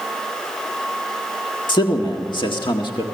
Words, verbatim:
Civil men, says Thomas Cook,